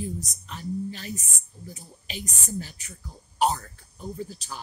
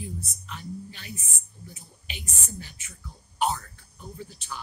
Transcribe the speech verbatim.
use a nice little asymmetrical arc over the top.